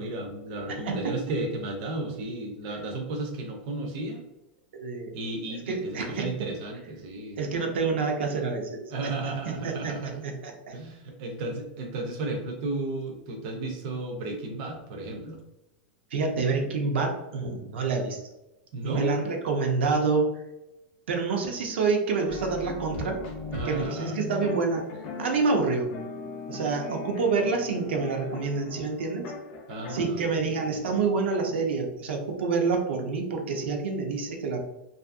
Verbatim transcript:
Mira, la recomendación es que, que me has dado, sí, la verdad son cosas que no conocía Eh, es y, y que que, es que son interesantes, es sí. que no tengo nada que hacer a veces. Entonces, entonces, por ejemplo, tú, tú te has visto Breaking Bad, por ejemplo, Fíjate, Breaking Bad, mm, no la he visto. Me la han ¿no? recomendado, pero no sé si soy que me gusta dar la contra, que me dicen es que Ajá. está bien buena. A mí me aburrió. O sea, ocupo verla sin que me la recomienden, ¿sí me entiendes? Sin que Ah, me digan, está muy buena la serie. O sea, ocupo verla por mí, porque si alguien me dice que la